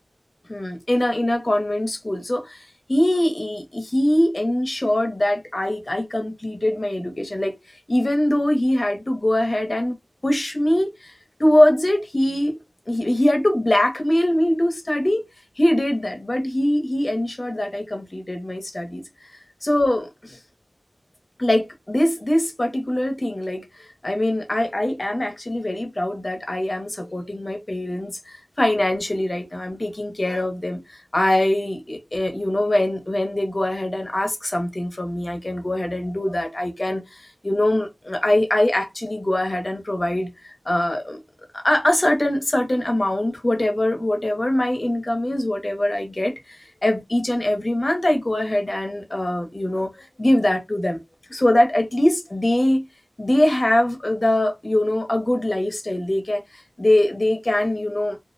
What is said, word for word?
Hmm, in a in a convent school. So he he he ensured that i i completed my education. Like, even though he had to go ahead and push me towards it, he he, he had to blackmail me to study. He did that, but he he ensured that I completed my studies. So, like, this this particular thing, like, I mean, i i am actually very proud that I am supporting my parents financially right now. I'm taking care of them. I eh, you know, when when they go ahead and ask something from me, I can go ahead and do that. I can, you know, i i actually go ahead and provide uh, a, a certain certain amount, whatever whatever my income is, whatever I get, ev- each and every month, I go ahead and uh, you know, give that to them, so that at least they they have the, you know, a good lifestyle. They can, they they can, you know,